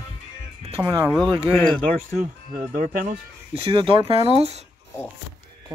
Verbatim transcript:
Coming out really good. The doors too, the door panels. You see the door panels? Oh.